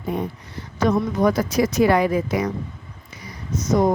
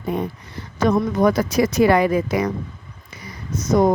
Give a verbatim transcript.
हैं जो हमें बहुत अच्छी अच्छी राय देते हैं। सो